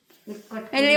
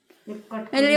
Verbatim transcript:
એટલે